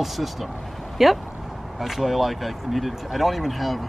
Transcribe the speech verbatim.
System. Yep. That's what I like. I needed. I don't even have